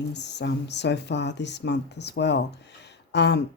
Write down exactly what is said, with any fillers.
um, so far this month as well. Um,